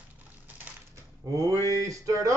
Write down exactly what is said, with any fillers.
We start